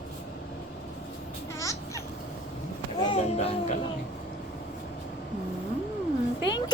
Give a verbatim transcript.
Nagagandahan ka lang eh. Mm, thank you.